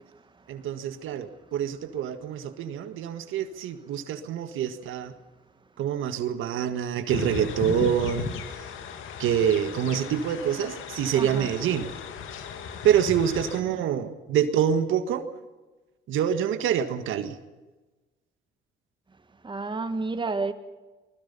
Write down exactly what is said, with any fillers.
Entonces, claro, por eso te puedo dar como esa opinión. Digamos que si buscas como fiesta como más urbana, que el reggaetón, que como ese tipo de cosas, sí sería Ajá. Medellín. Pero si buscas como de todo un poco, yo, yo me quedaría con Cali. Ah, mira,